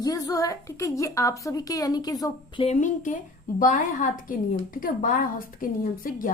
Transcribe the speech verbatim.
ये जो है, ठीक है, ये आप सभी के यानी कि जो फ्लेमिंग के बाएं हाथ के नियम, ठीक है, बाएं हस्त के नियम से ज्ञात